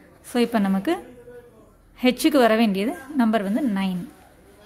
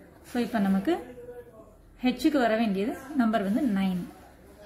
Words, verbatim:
So இப்போ நமக்கு ஹெச்சுக்கு வர வேண்டியது நம்பர் வந்து நைன்.